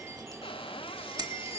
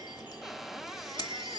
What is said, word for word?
(no speech)